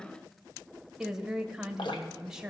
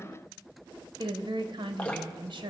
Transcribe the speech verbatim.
It is very kind of you, I'm sure